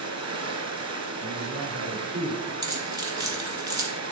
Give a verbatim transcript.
And we now have a two.